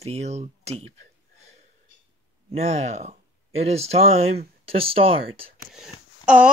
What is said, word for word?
feel deep. Now, it is time to start. Oh!